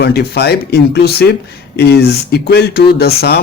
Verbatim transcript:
twenty-five inclusive is equal to the sum